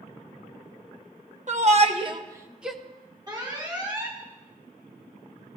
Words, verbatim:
Who are you? Get